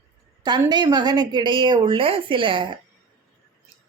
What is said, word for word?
தந்தை மகனுக்கிடையே உள்ள சில